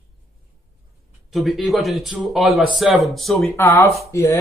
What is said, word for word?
to be equal to twenty-two all over seven. So we have here